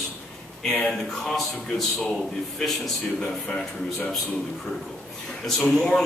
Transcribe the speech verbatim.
And the cost of goods sold, the efficiency of that factory was absolutely critical. And so more